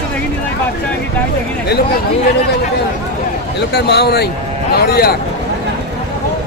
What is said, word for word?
এলোকার এলোকার মাও নাই,